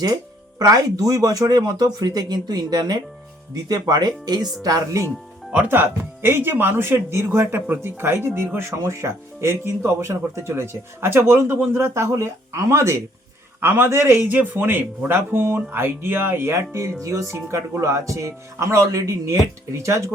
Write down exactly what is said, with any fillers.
যে প্রায় দুই বছরের মতো ফ্রিতে কিন্তু ইন্টারনেট দিতে পারে এই স্টারলিংক। অর্থাৎ এই যে মানুষের দীর্ঘ একটা প্রতীক্ষা, এই যে দীর্ঘ সমস্যা, এর কিন্তু অবসান করতে চলেছে। আচ্ছা বলুন তো বন্ধুরা, তাহলে আমাদের আমাদের এই যে ফোনে ভোডাফোন, আইডিয়া, এয়ারটেল, জিও সিম কার্ডগুলো আছে, আমরা অলরেডি নেট রিচার্জ